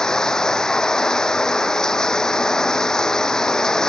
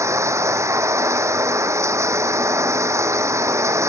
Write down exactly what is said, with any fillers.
(no speech)